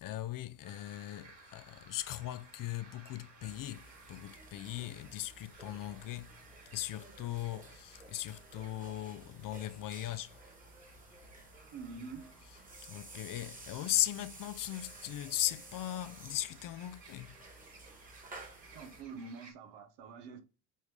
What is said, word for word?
Euh, oui, euh, euh, je crois que beaucoup de pays, beaucoup de pays discutent en anglais et surtout, et surtout dans les voyages. Mhm. Donc, et, et aussi maintenant, tu, tu, tu sais pas discuter en anglais. Non, pour le moment, ça va, ça va. J'ai